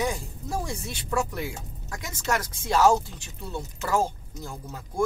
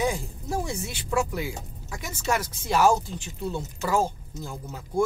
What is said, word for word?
R não existe pro player. Aqueles caras que se auto-intitulam pro em alguma coisa,